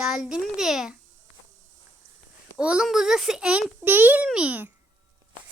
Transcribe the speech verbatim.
Geldim de. Oğlum burası End değil mi?